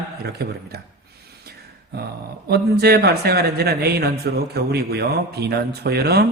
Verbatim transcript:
이렇게 부릅니다. 어, 언제 발생하는지는 A는 주로 겨울이고요. B는 초여름,